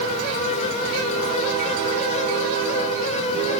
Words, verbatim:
(no speech)